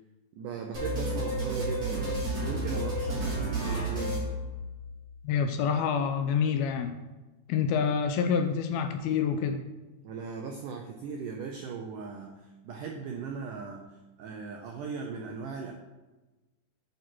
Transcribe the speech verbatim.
بحب اسمع محتوى جدا. ممكن ارشح. هي بصراحة جميلة يعني. انت شكلك بتسمع كتير وكده. انا بسمع كتير يا باشا، وبحب ان انا آه، اغير من انواع